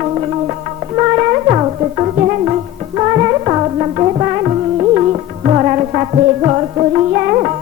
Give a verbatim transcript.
মরার গাওতে তোর গেলি মরার পাওয়ার নামতে পানি মরার সাথে ঘর করিয়া